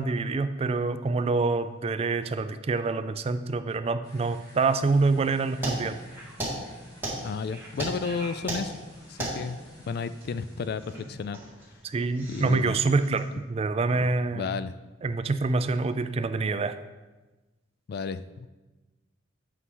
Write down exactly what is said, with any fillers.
divididos, pero como los de derecha, los de izquierda, los del centro, pero no, no estaba seguro de cuáles eran los candidatos. Ah, ya. Bueno, pero son eso. Así que, bueno, ahí tienes para reflexionar. Sí, no me Y, quedó súper claro. De verdad me... vale, Es mucha información útil que no tenía idea. vale.